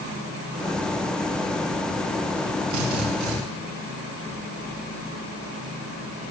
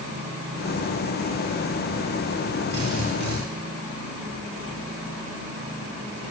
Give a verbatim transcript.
(no speech)